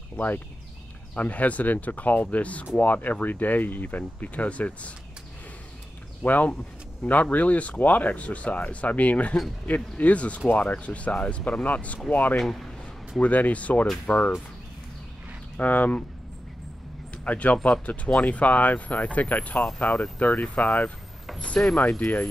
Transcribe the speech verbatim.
Like, I'm hesitant to call this squat every day even, because it's, well, not really a squat exercise. I mean, it is a squat exercise, but I'm not squatting with any sort of verve. Um, I jump up to twenty-five. I think I top out at thirty-five. Same idea.